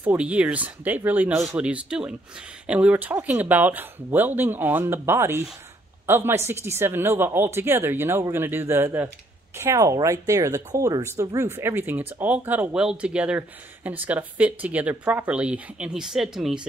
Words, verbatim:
forty years, Dave really knows what he's doing. And we were talking about welding on the body of my sixty-seven Nova all together. You know, we're going to do the, the cowl right there, the quarters, the roof, everything. It's all got to weld together, and it's got to fit together properly. And he said to me, he said,